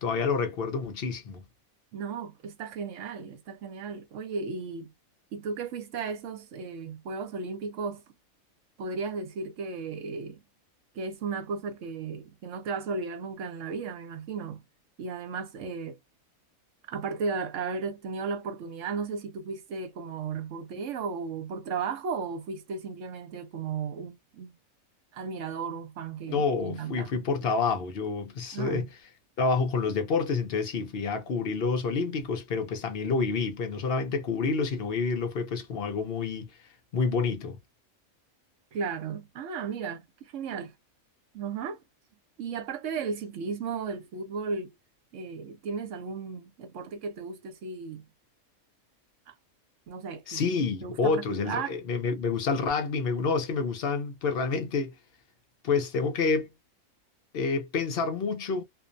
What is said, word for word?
Todavía lo recuerdo muchísimo. No, está genial, está genial. Oye, y, y tú que fuiste a esos eh, Juegos Olímpicos, podrías decir que, que es una cosa que, que no te vas a olvidar nunca en la vida, me imagino. Y además, eh, aparte de ha- haber tenido la oportunidad, no sé si tú fuiste como reportero o por trabajo o fuiste simplemente como un un admirador, un fan que le No, fui, encanta. fui por trabajo. Yo pues, Ah, eh, trabajo con los deportes, entonces sí, fui a cubrir los Olímpicos, pero pues también lo viví. Pues no solamente cubrirlo, sino vivirlo fue pues como algo muy, muy bonito. claro. Ah, mira, qué genial. Ajá. Y aparte del ciclismo, del fútbol, eh, ¿tienes algún deporte que te guste así, no sé, que Sí, te gusta otros. El, practicar? eh, me, me- me gusta el rugby, me, no, es que me gustan, pues realmente, pues tengo que eh, pensar mucho